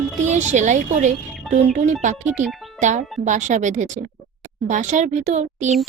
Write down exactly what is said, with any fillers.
দিয়ে সেলাই করে টুনটুনি পাখিটি তার বাসা বেঁধেছে। বাসার ভেতর তিনটি